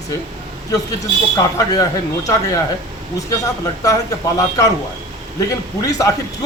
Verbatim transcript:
से कि उसके जिसको काटा गया है, नोचा गया है, उसके साथ लगता है कि बलात्कार हुआ है, लेकिन पुलिस आखिर क्यों